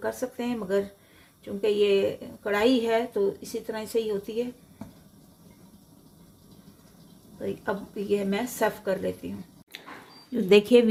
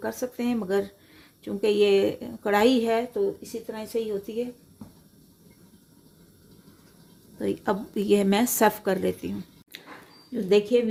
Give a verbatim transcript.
कर सकते हैं, मगर चूंकि ये कढ़ाई है तो इसी तरह से ही होती है। तो अब ये मैं सर्व कर लेती हूँ। जो देखिए